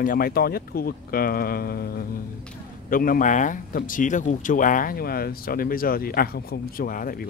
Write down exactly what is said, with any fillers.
Nhà máy to nhất khu vực uh, Đông Nam Á, thậm chí là khu vực châu Á, nhưng mà cho đến bây giờ thì à không không châu Á tại vì